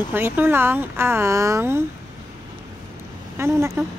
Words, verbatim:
Ito lang ang ano na to?